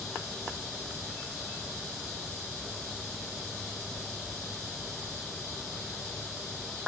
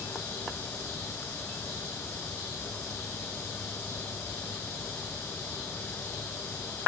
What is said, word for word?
(no speech)